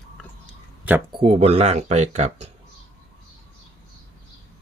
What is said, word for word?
จับคู่บนล่างไปกับ